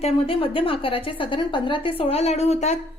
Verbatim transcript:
त्यामध्ये मध्यम आकाराचे साधारण पंधरा ते सोळा लाडू होतात।